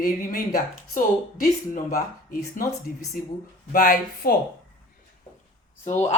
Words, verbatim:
a remainder. So this number is not divisible by four. So